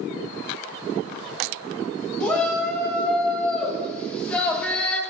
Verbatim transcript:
(no speech)